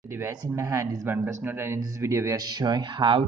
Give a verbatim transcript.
The device in my hand is OnePlus Nord, and in this video we are showing how